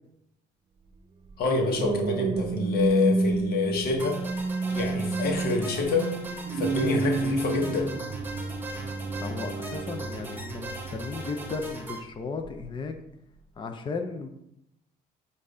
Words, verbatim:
اه يا باشا، وكمان انت في ال- في الشتاء، يعني في اخر الشتاء، فالدنيا هناك نظيفه جدا. هو اساسا يعني احنا مهتمين جدا بالشواطئ هناك عشان